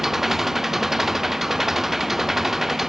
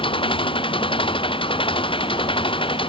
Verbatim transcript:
(no speech)